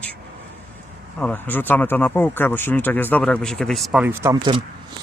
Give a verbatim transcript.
Ale rzucamy to na półkę, bo silniczek jest dobry, jakby się kiedyś spalił w tamtym.